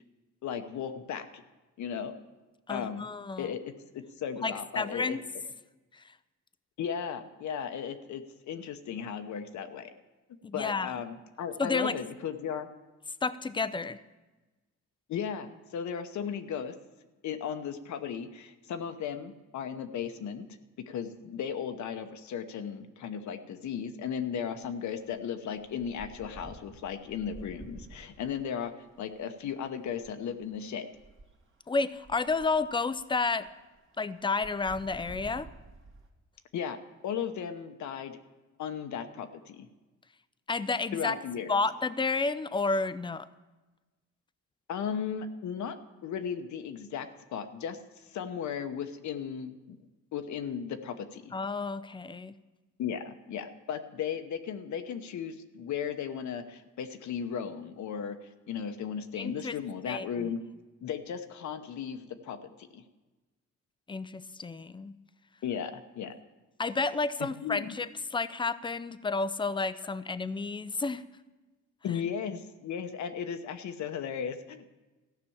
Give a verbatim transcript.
like, walk back, you know? Um, it Oh. it it's it's so Like bizarre, but it it it Severance? Yeah, yeah, it it's it's interesting how it works that way. But, Yeah. um, I So I they're, love like, it s because there are stuck together. Yeah, so there are so many ghosts i on this property. Some of them are in the basement because they all died of a certain kind of, like, disease, and then there are some ghosts that live, like, in the actual house with, like, in the rooms, and then there are, like, a few other ghosts that live in the shed. Wait, are those all ghosts that, like, died around the area? Yeah, all of them died on that property At the throughout the exact years. spot that they're in or no? Um, not really the exact spot, just somewhere within within the property. Oh, okay. Yeah, yeah, but they they can they can choose where they wanna basically roam or, you know, if they wanna stay in this room or that Interesting. room. They just can't leave the property. Interesting. Yeah, yeah. I bet, like, some friendships, like, happened, but also, like, some enemies. Yes, yes, and it is actually so hilarious.